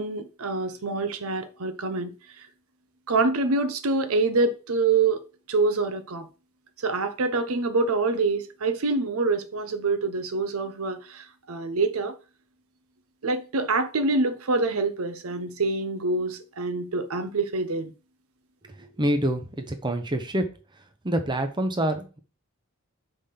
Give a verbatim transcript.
A small share or comment contributes to either to chose or a calm. So after talking about all these, I feel more responsible to the source of uh, uh, later, like to actively look for the helpers and saying goes and to amplify them. Me too. It's a conscious shift. The platforms are